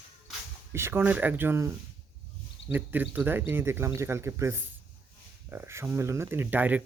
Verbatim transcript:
ইসকনের একজন নেতৃত্ব দেয়, তিনি দেখলাম যে কালকে প্রেস সম্মেলনে তিনি ডাইরেক্ট